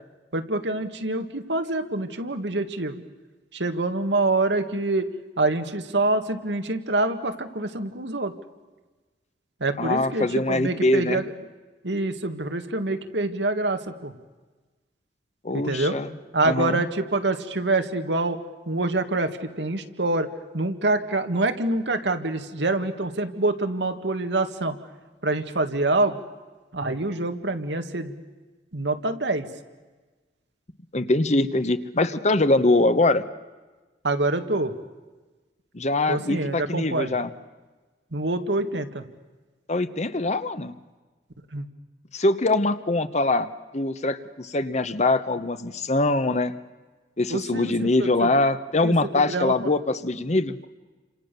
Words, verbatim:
Foi porque não tinha o que fazer, pô, não tinha um objetivo. Chegou numa hora que a gente só simplesmente entrava pra ficar conversando com os outros. É por isso Ah, que, fazer um tipo, eu meio que R P, perdi a... né? Isso, por isso que eu meio que perdi a graça, pô. Entendeu? Poxa. Agora, Aham. tipo, agora se tivesse igual um World of Warcraft que tem história, nunca, aca- não é que nunca acaba, eles geralmente estão sempre botando uma atualização pra gente fazer algo, aí o jogo pra mim ia ser nota dez. Entendi, entendi. Mas tu tá jogando WoW agora? Agora eu tô, tô Já. E sim, tu tá ainda que nível acompanho. já? No outro oitenta. Tá oitenta já, mano? Se eu criar uma conta lá, tu, será que tu consegue me ajudar com algumas missões, né? Ver se eu subo Consigo de sim, nível tu, tu, lá. Tem alguma você tem que tática criar lá uma. boa para subir de nível?